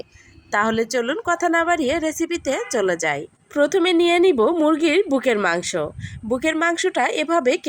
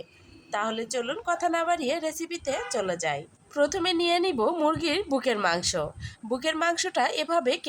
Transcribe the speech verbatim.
তাহলে চলুন কথা না বাড়িয়ে রেসিপিতে চলে যাই। প্রথমে নিয়ে নিব মুরগির বুকের মাংস। বুকের মাংসটা এভাবে